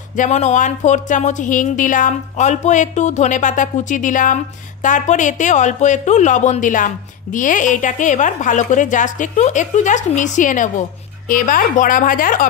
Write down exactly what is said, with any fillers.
যেমন one fourth চামচ হিং দিলাম, অল্প একটু ধনেপাতা কুচি দিলাম, তারপর এতে অল্প একটু লবণ দিলাম, দিয়ে এইটাকে এবার ভালো করে জাস্ট একটু একটু জাস্ট মিশিয়ে নেব। এবার বড়া ভাজার